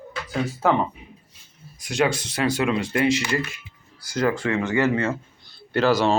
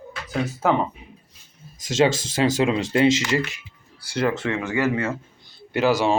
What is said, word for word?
Sens tamam. Sıcak su sensörümüz değişecek. Sıcak suyumuz gelmiyor. Birazdan